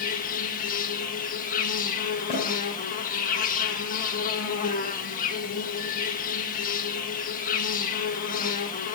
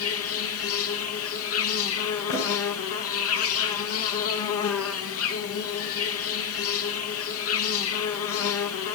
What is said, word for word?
(no speech)